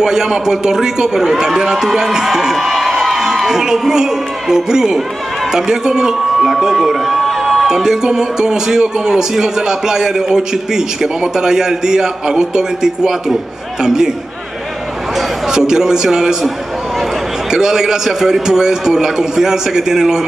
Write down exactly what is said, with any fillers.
Guayama a Puerto Rico, pero también natural. Como los brujos. Los brujos. También como los, la cócora. También como, conocidos como los hijos de la playa de Orchard Beach, que vamos a estar allá el día agosto veinticuatro también. So, quiero mencionar eso. Quiero darle gracias a Freddy Perez por la confianza que tienen los